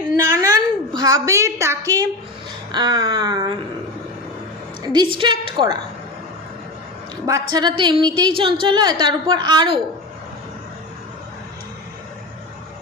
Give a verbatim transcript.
নানানভাবে তাকে ডিস্ট্র্যাক্ট করা। বাচ্চারা তো এমনিতেই চঞ্চল হয়, তার উপর আরও